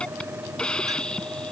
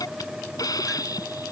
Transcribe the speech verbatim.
(no speech)